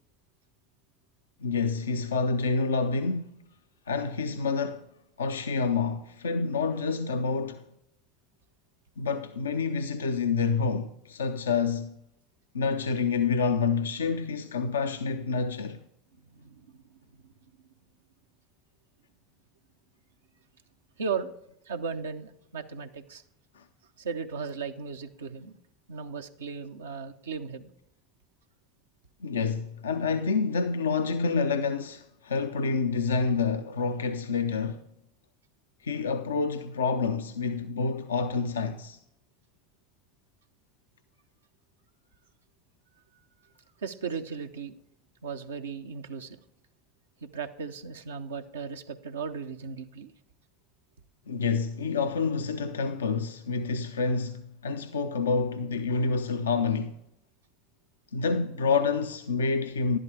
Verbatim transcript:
Yes, his father Jainullah Bin and his mother Ashiyama fed not just about but many visitors in their home, such as nurturing environment shaped his compassionate nature. Your abandoned mathematics said it was like music to him. Numbers claim, uh, claimed him. Yes, and I think that logical elegance helped him design the rockets later. He approached problems with both art and science. His spirituality was very inclusive. He practiced Islam but uh, respected all religion deeply. Yes, he often visited temples with his friends and spoke about the universal harmony. That broadens made him